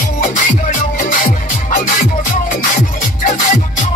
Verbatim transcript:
(no speech)